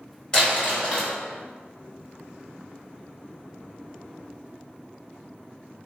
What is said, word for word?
(no speech)